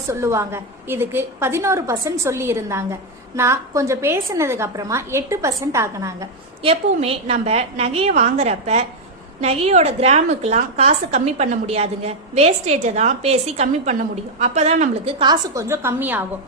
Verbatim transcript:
சொல்லுவாங்க. இதுக்கு பதினோரு பர்சன்ட் சொல்லி இருந்தாங்க. நான் கொஞ்சம் பேசினதுக்கு அப்புறமா எட்டு பர்சன்ட் ஆகினாங்க. எப்பவுமே நம்ம நகையை வாங்குறப்ப நகையோட கிராமுக்கெல்லாம் காசு கம்மி பண்ண முடியாதுங்க. வேஸ்டேஜை தான் பேசி கம்மி பண்ண முடியும். அப்பதான் நம்மளுக்கு காசு கொஞ்சம் கம்மி ஆகும்.